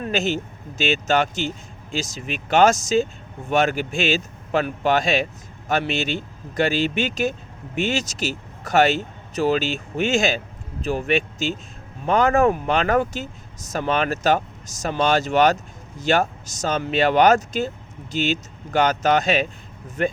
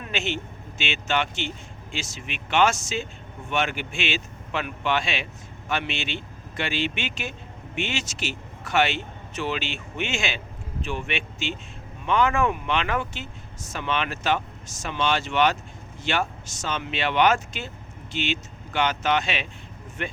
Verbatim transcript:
नहीं देता कि इस विकास से वर्ग भेद पनपा है। अमीरी गरीबी के बीच की खाई चौड़ी हुई है। जो व्यक्ति मानव मानव की समानता, समाजवाद या साम्यवाद के गीत गाता है वह